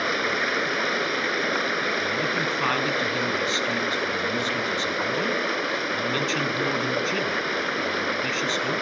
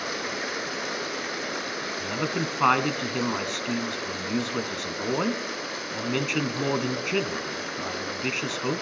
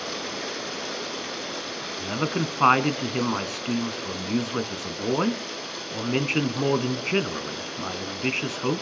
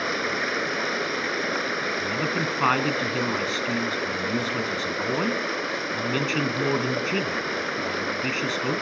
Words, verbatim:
I never confided to him my schemes for amusement as a boy, or mentioned more than generally my ambitious hopes